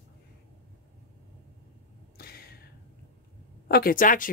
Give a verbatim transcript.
Okay, it's actually